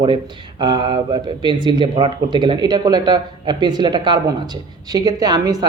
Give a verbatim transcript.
পরে পেন্সিল দিয়ে ভরাট করতে গেলেন, এটা করলে একটা পেন্সিল একটা কার্বন আছে, সেক্ষেত্রে আমি